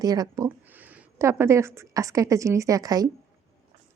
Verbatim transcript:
দিয়ে রাখবো। তো আপনাদের আজকে একটা জিনিস দেখাই,